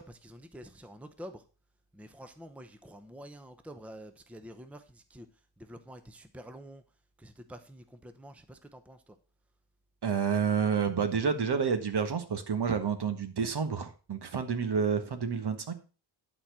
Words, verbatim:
parce qu'ils ont dit qu'elle allait sortir en octobre. Mais franchement, moi j'y crois moyen en octobre, euh, parce qu'il y a des rumeurs qui disent que le développement a été super long, que c'est peut-être pas fini complètement. Je sais pas ce que t'en penses, toi. Euh, bah déjà, déjà là, il y a divergence parce que moi j'avais entendu décembre, donc fin deux mille, euh, fin deux mille vingt-cinq.